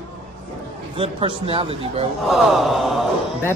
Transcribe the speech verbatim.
Good personality, bro. Aww.